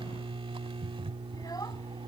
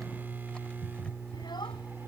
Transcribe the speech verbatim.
(no speech)